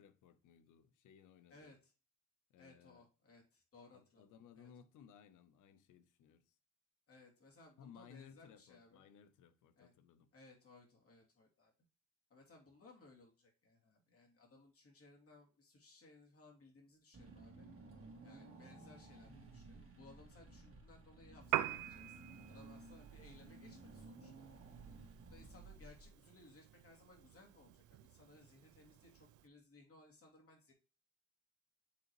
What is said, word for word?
Report muydu? Şeyin oynadığı. Evet. Evet ee, o. Evet. Doğru hatırladım. Adamın adını evet. unuttum da aynen aynı şeyi düşünüyoruz. Evet. Mesela bunda benzer bir şey abi. Minority Report evet. hatırladım. Evet oydu. Evet oydu abi. Ha, mesela bunda mı öyle olacak yani abi? Yani adamın düşüncelerinden bir suç işlediğini falan bildiğimizi düşünelim abi. Yani benzer şeyler düşünelim. Bu adam sen düşündüğünden dolayı hapse gideceksin. Adam aslında bir eyleme geçmedi sonuçta. Burada insanların gerçek yüzüyle yüzleşmek her zaman güzel mi olacak? Yani insanların zihni temiz diye çok kirli zihni olan insanların ben zihni